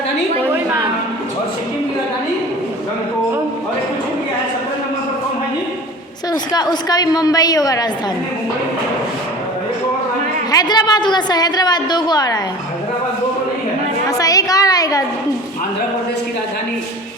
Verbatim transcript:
यानी कोई मार्क और सेकंड ईयर यानी गणित और एक कुछ भी है सत्रह नंबर पर कौन है जी सर उसका उसका भी मुंबई होगा राजधानी हैदराबाद होगा सर हैदराबाद दो को आ रहा है हैदराबाद दो को नहीं है हाँ सर एक आ रहा है आंध्र प्रदेश की राजधानी